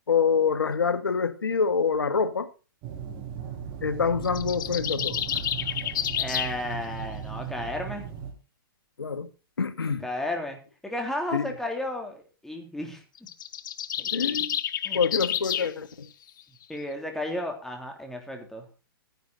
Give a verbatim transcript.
o rasgarte el vestido o la ropa que estás usando frente a todos. Eh, no, caerme. Claro. Caerme. Es que jaja sí. Se cayó. Y. Sí, cualquiera se puede caer. Y se cayó, ajá, en efecto.